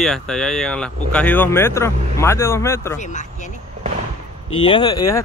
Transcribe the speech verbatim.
Y hasta allá llegan las... casi dos metros, más de dos metros. Sí, más tiene. Y ese, ese